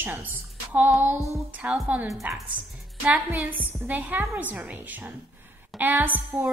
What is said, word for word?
call, telephone, and fax. That means they have reservation. As for